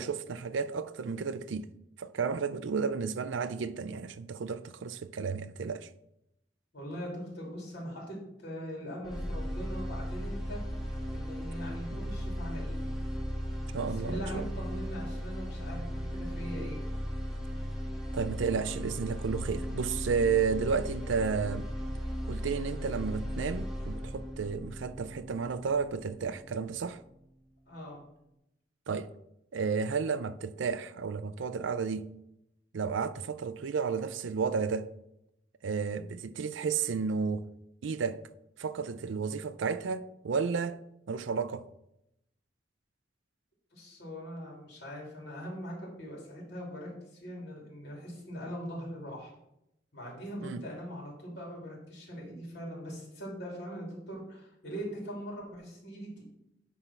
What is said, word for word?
شفنا حاجات اكتر من كده بكتير، فالكلام اللي حضرتك بتقوله ده بالنسبه لنا عادي جدا يعني، عشان تاخد راحتك خالص في الكلام يعني متقلقش. والله يا دكتور بص، انا حاطط آه، الامل في ربنا، وبعدين انت اللي يعني تكون الشفاء على ايدك. ان شاء بس الله ان بالله شاء عليك الله. طمنا، عشان انا مش عارف المشكله فيا ايه. طيب ما تقلقش باذن الله كله خير. بص آه، دلوقتي انت قلت لي ان انت لما بتنام وبتحط مخدة في حته معينه في ظهرك بترتاح، الكلام ده صح؟ اه. طيب آه، هل لما بترتاح او لما بتقعد القعده دي، لو قعدت فتره طويله على نفس الوضع ده، آه، بتبتدي تحس انه ايدك فقدت الوظيفه بتاعتها ولا ملوش علاقه؟ بص هو انا مش عارف، انا اهم حاجه بيبقى ساعتها بركز فيها ان ان احس ان الم ظهري راح. بعديها ببدأ امم انام على طول بقى، ما بركزش على ايدي فعلا. بس تصدق فعلا يا دكتور، لقيت كام مره بحس ان ايدي